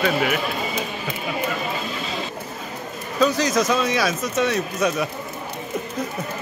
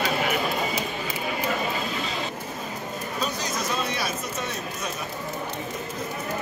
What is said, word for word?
텐데. 평소에 저 상황이 안 썼잖아요, 부사자.